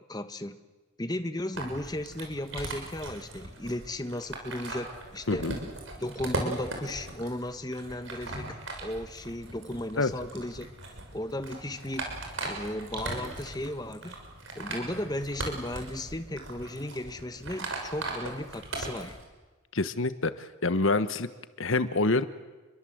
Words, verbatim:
kapsıyor. Bir de biliyorsun bunun içerisinde bir yapay zeka var işte. İletişim nasıl kurulacak, işte dokunduğunda kuş onu nasıl yönlendirecek, o şeyi dokunmayı nasıl evet. algılayacak. Orada müthiş bir e, bağlantı şeyi vardı. Burada da bence işte mühendisliğin, teknolojinin gelişmesinde çok önemli katkısı var. Kesinlikle. Yani mühendislik hem oyun